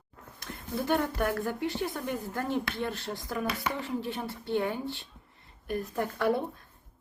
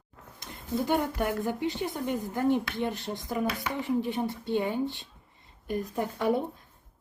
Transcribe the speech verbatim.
No to teraz tak, zapiszcie sobie zdanie pierwsze, strona sto osiemdziesiąt pięć, tak, Alu,